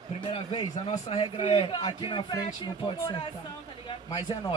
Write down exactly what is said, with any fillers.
Primeira vez, a nossa regra é aqui na frente não pode sentar. Mas é nóis.